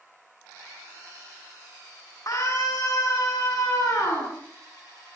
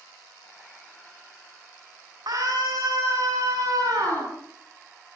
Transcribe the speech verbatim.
(no speech)